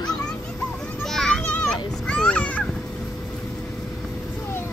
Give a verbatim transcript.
That is cool.